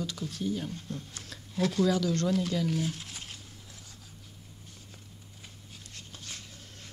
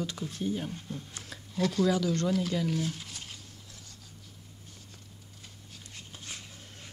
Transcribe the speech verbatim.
Autre coquille, recouvert de jaune également.